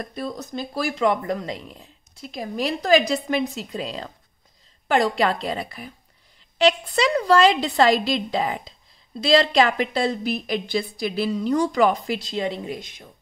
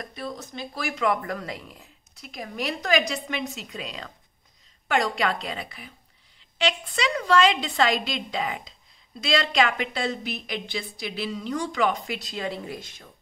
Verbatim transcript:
सकते हो, उसमें कोई प्रॉब्लम नहीं है। ठीक है, मेन तो एडजस्टमेंट सीख रहे हैं आप। पढ़ो क्या कह रखा है। X and Y decided that their capital be adjusted in new profit sharing ratio.